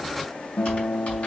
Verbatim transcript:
(no speech)